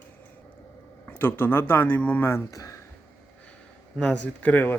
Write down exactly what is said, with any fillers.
Тобто на даний момент у нас відкрилася